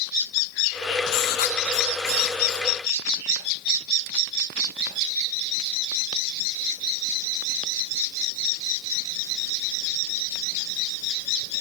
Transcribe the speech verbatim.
(no speech)